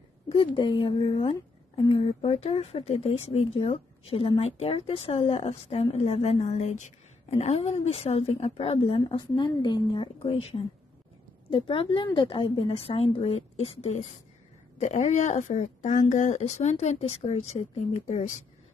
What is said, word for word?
Good day everyone, I'm your reporter for today's video, Sheila Maite Artesola of STEM eleven Knowledge, and I will be solving a problem of nonlinear equation. The problem that I've been assigned with is this. The area of a rectangle is one hundred twenty squared centimeters.